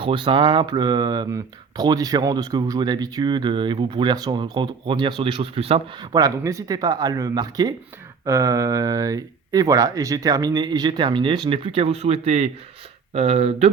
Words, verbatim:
trop simple, hem, trop différent de ce que vous jouez d'habitude, heu, et vous voulez sur re revenir sur des choses plus simples. Voilà, donc n'hésitez pas à le marquer, heu, et voilà et j'ai terminé et j'ai terminé. Je n'ai plus qu'à vous souhaiter, heu, de